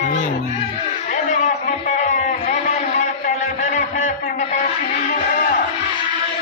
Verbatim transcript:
Hmm.